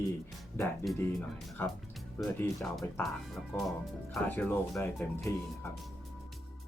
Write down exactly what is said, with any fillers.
แดดดีๆหน่อยนะครับเพื่อที่จะเอาไปตากแล้วก็ฆ่าเชื้อโรคได้เต็มที่นะครับ